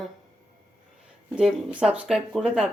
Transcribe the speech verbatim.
যে সাবস্ক্রাইব করে তারপর